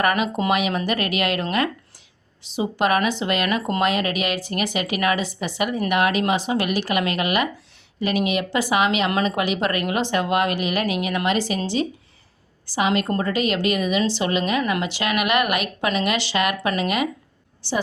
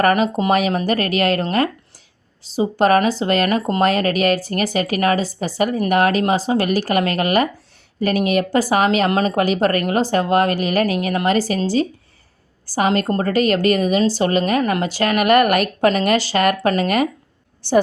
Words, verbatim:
சூப்பரான கும்மாயம் வந்து ரெடி ஆகிடுங்க. சூப்பரான சுவையான கும்மாயம் ரெடி ஆகிடுச்சிங்க. செட்டிநாடு ஸ்பெஷல். இந்த ஆடி மாதம் வெள்ளிக்கிழமைகளில் இல்லை நீங்கள் எப்போ சாமி அம்மனுக்கு வழிபடுறீங்களோ செவ்வாய் வெள்ளியில் நீங்கள் இந்த மாதிரி செஞ்சு சாமி கும்பிட்டுட்டு எப்படி இருந்ததுன்னு சொல்லுங்கள். நம்ம சேனலை லைக் பண்ணுங்கள், ஷேர் பண்ணுங்கள்.